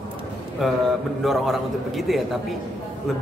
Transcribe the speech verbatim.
uh, mendorong orang untuk begitu ya, tapi